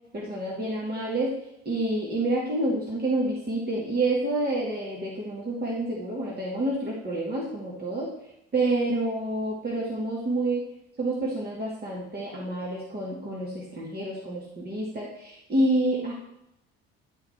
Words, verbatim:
personas bien amables y, y mira que nos gustan que nos visiten. Y eso de, de, de que somos un país inseguro, bueno, tenemos nuestros problemas como todos, pero, pero somos muy, somos personas bastante amables con, con los extranjeros, con los turistas. Y